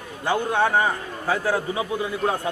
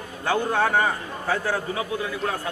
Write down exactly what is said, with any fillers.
love రానా తదితర దున్నపోతులని కూడా